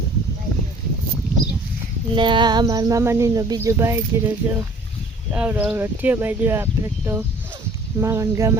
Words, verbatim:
ને આ મારા મામાનીનો બીજો બાજરો જો આવડો આવડો થયો બાજરો આપણે તો મામાના ગામ